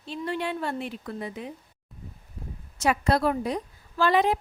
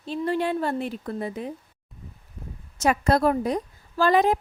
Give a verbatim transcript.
ഇന്നു ഞാൻ വന്നിരിക്കുന്നത് ചക്ക കൊണ്ട് വളരെ